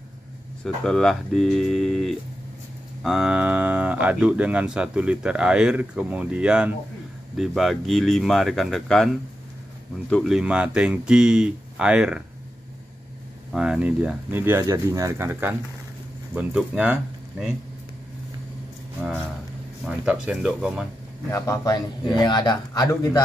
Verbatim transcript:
Setelah di uh, aduk dengan satu liter air, kemudian dibagi lima rekan-rekan untuk lima tangki air. Nah, ini dia, ini dia jadinya rekan-rekan, bentuknya nih. Nah, mantap sendok kawan. Ya apa-apa ini, ya. Ini yang ada. Aduk kita.